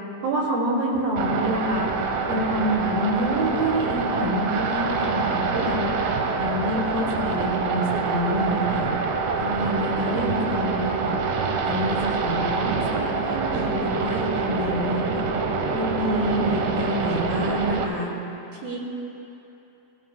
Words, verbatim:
เพราะว่าคำว่าไม่พร้อมเนี่ยนะคะเป็นความหมายที่ไม่ได้อีกอันนึงที่เราไม่เข้าใจในความรู้สึกนั้นเลยนะคะทำยังไงได้ความหมายอันนี้จะขอสอนเพิ่มเติมให้ดูนะคะมันมีเหตุการณ์ไหนบ้างนะคะที่